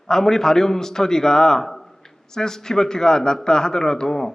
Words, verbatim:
아무리 바리움 스터디가 센시티비티가 낮다 하더라도